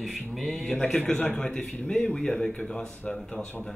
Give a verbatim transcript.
Filmé, il y en a quelques-uns qui ont été filmés, oui, avec grâce à l'intervention d'un